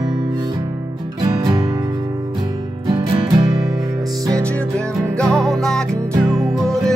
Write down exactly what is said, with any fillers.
Since you've been gone, I can do